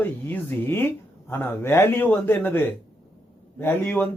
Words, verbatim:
Easy. ஆனா value வந்து என்னது? வேல்யூ வந்து